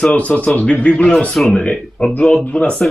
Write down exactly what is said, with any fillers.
co, co, co w Biblii strony od, od dwunastego